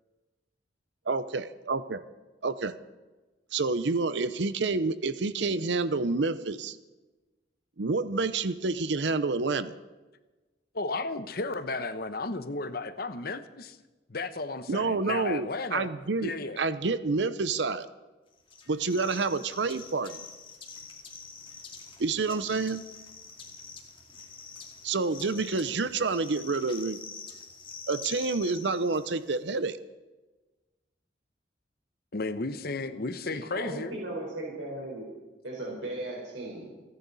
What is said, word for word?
Okay, okay, okay. So you gonna if he can't if he can't handle Memphis, what makes you think he can handle Atlanta? Oh, I don't care about Atlanta. I'm just worried about if I'm Memphis. That's all I'm saying. No, now, no, Atlanta, I get yeah, yeah. I get Memphis side, but you got to have a trade partner. You see what I'm saying? So just because you're trying to get rid of it, a team is not going to take that headache. I mean, we've seen we've seen crazier. You know, take that as a bad team.